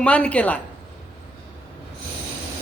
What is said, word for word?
मान केला